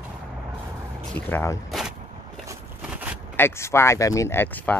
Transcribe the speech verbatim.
ពីក្រោយ X five I mean X five